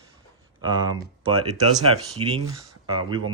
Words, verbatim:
Um, but it does have heating. Uh, we will